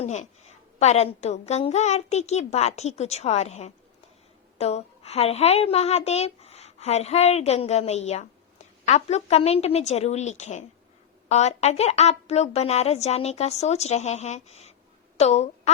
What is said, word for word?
है, परंतु गंगा आरती की बात ही कुछ और है। तो हर हर महादेव, हर हर गंगा मैया। आप लोग कमेंट में जरूर लिखें। और अगर आप लोग बनारस जाने का सोच रहे हैं तो